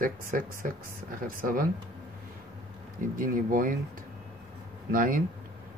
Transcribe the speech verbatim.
ستة ستة ستة اخر سبعة يديني بوينت ناين